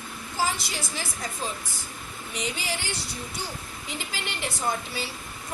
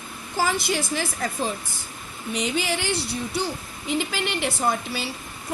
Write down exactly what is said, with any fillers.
consciousness efforts. Maybe it is due to independent assortment,